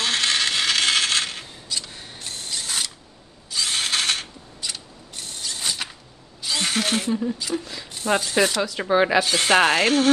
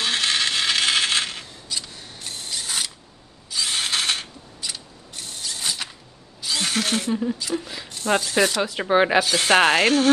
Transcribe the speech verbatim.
We'll have to put a poster board up the side.